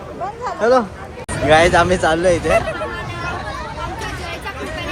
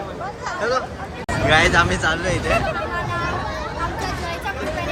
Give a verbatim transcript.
चलो गाईज आम्ही चाललो इथे.